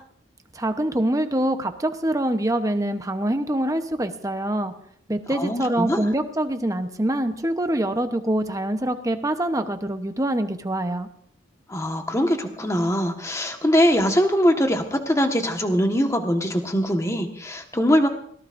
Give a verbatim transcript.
작은 동물도 갑작스러운 위협에는 방어 행동을 할 수가 있어요. 어, 멧돼지처럼 정말? 공격적이진 않지만 출구를 열어두고 자연스럽게 빠져나가도록 유도하는 게 좋아요. 아, 그런 게 좋구나. 근데 야생동물들이 아파트 단지에 자주 오는 이유가 뭔지 좀 궁금해. 동물만